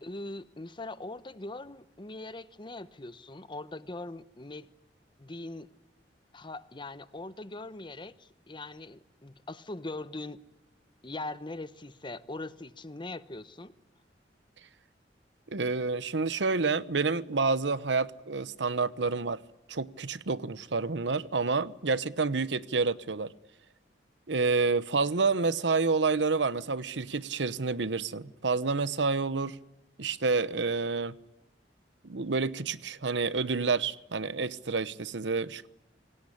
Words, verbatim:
Iıı, mesela orada görmeyerek ne yapıyorsun? Orada görmediğin ha yani orada görmeyerek, yani asıl gördüğün yer neresiyse orası için ne yapıyorsun? Ee, şimdi şöyle, benim bazı hayat e, standartlarım var. Çok küçük dokunuşlar bunlar ama gerçekten büyük etki yaratıyorlar. Ee, fazla mesai olayları var. Mesela bu şirket içerisinde bilirsin. Fazla mesai olur. İşte e, bu böyle küçük hani ödüller, hani ekstra işte size şu